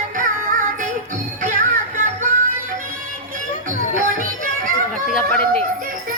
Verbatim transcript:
గట్టిగా పడింది.